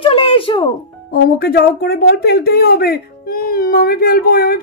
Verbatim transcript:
চলে এসো। আমাকে যাও করে বল ফেলতেই হবে। আমি ফেলবো।